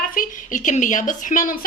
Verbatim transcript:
ضعفي الكميه، بصح ما ننصح